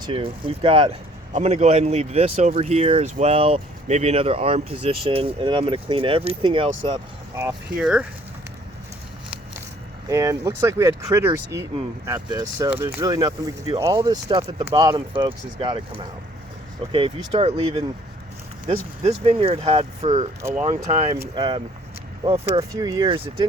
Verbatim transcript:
Too. We've got, I'm going to go ahead and leave this over here as well, maybe another arm position, and then I'm going to clean everything else up off here. And looks like we had critters eating at this, so there's really nothing we can do. All this stuff at the bottom, folks, has got to come out. Okay, if you start leaving, this this vineyard had for a long time, um, well, for a few years, it didn't